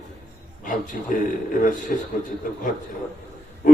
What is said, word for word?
ভাবছি যে এবার শেষ করছি তো ঘর যাওয়া।